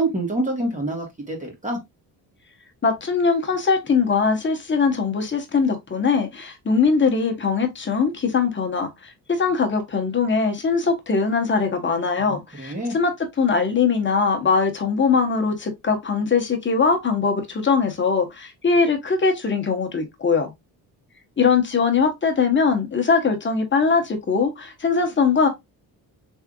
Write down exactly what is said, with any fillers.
긍정적인 변화가 기대될까? 맞춤형 컨설팅과 실시간 정보 시스템 덕분에 농민들이 병해충, 기상 변화, 시장 가격 변동에 신속 대응한 사례가 아, 많아요. 그래. 스마트폰 알림이나 마을 정보망으로 즉각 방제 시기와 방법을 조정해서 피해를 크게 줄인 경우도 있고요. 이런 지원이 확대되면 의사결정이 빨라지고 생산성과